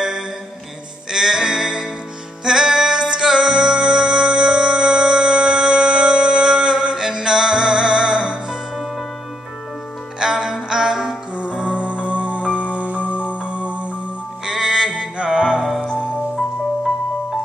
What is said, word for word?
Anything that's good enough, am I good enough?